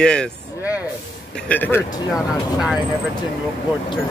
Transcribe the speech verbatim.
Yes. Yes. Pretty and a shine, everything look good to you.